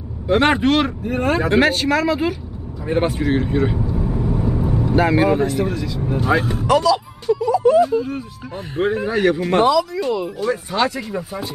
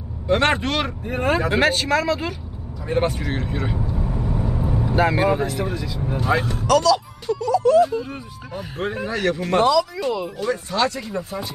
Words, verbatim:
Ömer dur. Niye lan? Ya Ömer şımarma dur. Kamera bas, yürü yürü yürü. Tamam yürü lan. İşte vuracak şimdi. Hayır. Allah. Böyle bir yapılmaz. Ne yapıyor? O sağa çekeyim, sağa çekeyim.